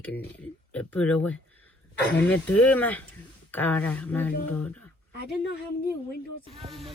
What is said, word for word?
put away. And me too, ma. God, I don't know how many windows.